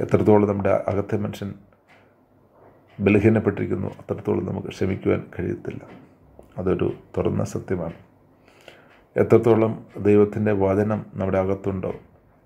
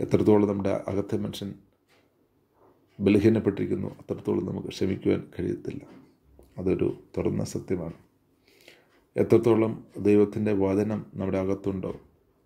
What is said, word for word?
എത്രത്തോളം നമ്മുടെ അകത്തെ മനുഷ്യൻ ബലഹീനപ്പെട്ടിരിക്കുന്നു അത്രത്തോളം നമുക്ക് ക്ഷമിക്കുവാൻ കഴിയത്തില്ല. അതൊരു തുറന്ന സത്യമാണ്. എത്രത്തോളം ദൈവത്തിൻ്റെ വചനം നമ്മുടെ അകത്തുണ്ടോ